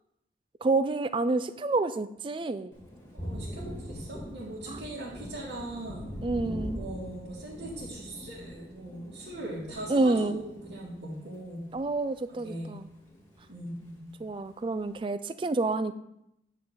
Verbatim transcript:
거기 안에 시켜 먹을 수 있지. 어 시켜 먹을 수 있어? 그냥 뭐 치킨이랑 피자랑 음. 어 뭐 샌드위치, 주스, 뭐 술 다 사 음. 가지고 그냥 먹고 어, 좋다, 좋다. 가게 음. 좋아. 그러면 걔 치킨 좋아하니까